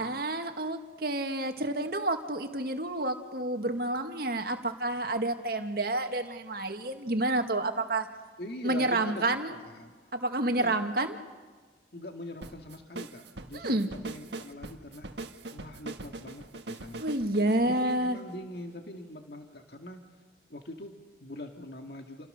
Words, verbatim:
Ah, oke. Ceritain dong waktu itunya dulu, waktu bermalamnya. Apakah ada tenda dan lain-lain? Gimana tuh? Apakah Iya, jadi menyeramkan? Apakah enggak menyeramkan? enggak menyeramkan sama sekali, Kak. Justru kita Hmm. pengen kesana lagi karena wah nikmat banget di sana. Oh Dinginnya iya. memang dingin, tapi nikmat banget, Kak, karena waktu itu bulan purnama juga